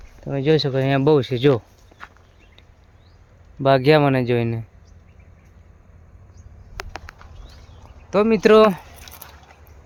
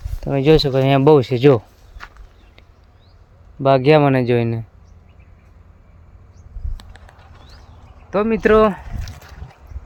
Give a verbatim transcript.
તમે જોઈ શકો અહીંયા બહુ છે, જો ભાગ્યા મને જોઈને. તો મિત્રો